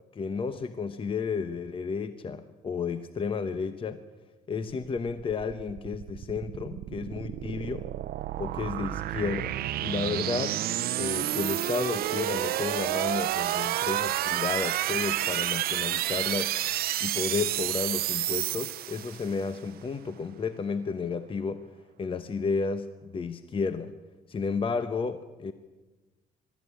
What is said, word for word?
que no se considere de derecha o de extrema derecha es simplemente alguien que es de centro, que es muy tibio o que es de izquierda. Y la verdad, eh, que el Estado quiera meter la mano con empresas privadas, todos para nacionalizarlas y poder cobrar los impuestos, eso se me hace un punto completamente negativo en las ideas de izquierda. Sin embargo, eh,